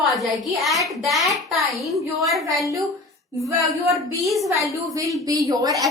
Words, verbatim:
आ जाएगी at that time your value your बी's value will be your